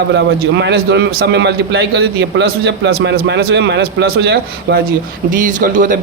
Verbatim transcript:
बराबर zero, minus दोनों सब में मल्टीप्लाई कर देती है, प्लस हो जाए, प्लस माइनस माइनस हो जाए, माइनस प्लस हो जाएगा, वहाँ जीरो। डी इजकल टू होता है